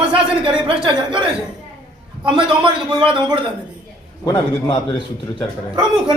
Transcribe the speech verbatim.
શાસન કરે ભ્રષ્ટાચાર કરે છે. અમે તો અમારી તો કોઈ વાત સાંભળતા નથી. કોના વિરુદ્ધમાં આપણે સૂત્રોચ્ચાર કરે? પ્રમુખ